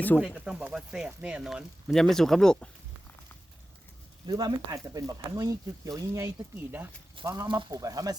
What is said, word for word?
สุกก็ต้องบอกว่าแซ่บแน่นอนมันยังไม่สุกครับลูกหรือว่ามันอาจจะเป็นแบบพันธุ์ว่ายิ่งเขียวๆยิ่งใหญ่ตะกี้นะเพราะเขามาปลูกแบบเขามา